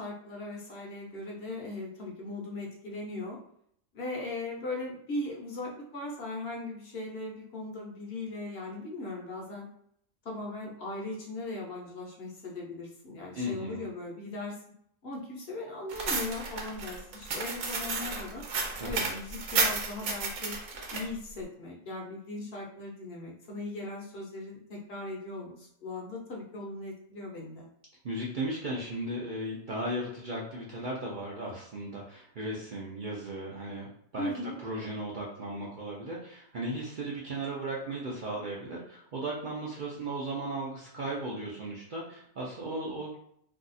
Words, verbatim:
şartlara vesaireye göre de e, tabii ki modum etkileniyor. Ve e, böyle bir uzaklık varsa herhangi bir şeyle, bir konuda biriyle, yani bilmiyorum, bazen tamamen aile içinde de yabancılaşma hissedebilirsin. Yani Hı şey olur hı. ya, böyle bir dersin, ama kimse beni anlamıyor ya falan dersin. İşte öyle zamanlarda da evet, Evet. müzik biraz daha belki iyi hissetmek, yani bildiğin şarkıları dinlemek, sana iyi gelen sözleri tekrar ediyor olması kulağında tabii ki olumlu etkiliyor beni de. Müzik demişken şimdi, eee, daha yaratıcı aktiviteler de var aslında. Resim, yazı, hani, Hı belki de hı. projene odaklanmak olabilir. Hani, hisleri bir kenara bırakmayı da sağlayabilir. Odaklanma sırasında o zaman algısı kayboluyor sonuçta. Aslında o o